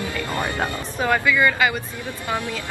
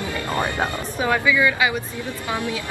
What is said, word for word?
They are though. So I figured I would see if it's on the